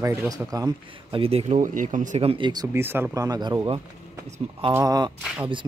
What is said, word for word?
White wash का काम। अभी देख लो, ये कम से कम एक सौ बीस साल पुराना घर होगा। इसमें आ अब इसमें